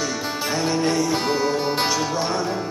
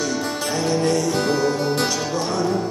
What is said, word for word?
and unable to run.